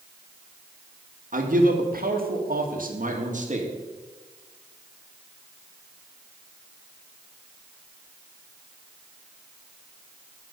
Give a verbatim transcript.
I give up a powerful office in my own state.